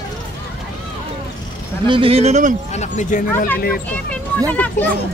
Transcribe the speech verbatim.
Nilihin na naman. Anak ni General Ileto. Yan.